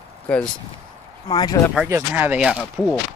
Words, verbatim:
because my trailer park doesn't have a uh, pool.